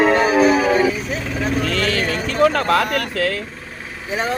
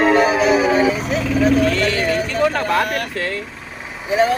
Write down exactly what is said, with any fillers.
ఇంటికి నాకు బాగా తెలిసే